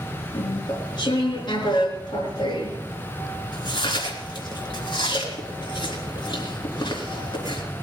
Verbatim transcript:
Shooting Apple top three.